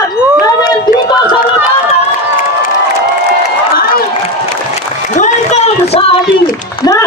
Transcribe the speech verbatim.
na nandito sa lugar ay welcome sa ating na